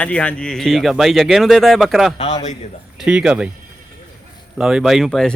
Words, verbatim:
ਹਾਂਜੀ ਹਾਂਜੀ ਠੀਕ ਆ ਬਾਈ। ਜੱਗੇ ਨੂੰ ਦੇਤਾ ਇਹ ਬੱਕਰਾ? ਹਾਂ ਬਾਈ ਦੇਦਾ। ਠੀਕ ਆ ਬਾਈ। ਲਓ ਬਾਈ ਨੂੰ ਪੈਸੇ